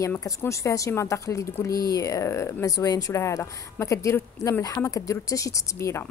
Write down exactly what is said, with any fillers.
ما كتكونش فيها شي مذاق اللي تقولي ما زوينش ولا هذا، ما كديروا لا ملحه ما كديروا حتى شي تتبيله،